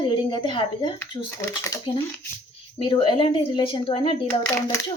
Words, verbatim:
Reading అయితే హ్యాపీగా చూసుకోవచ్చు. ఓకేనా, మీరు ఎలాంటి రిలేషన్తో అయినా డీల్ అవుతూ ఉండొచ్చు.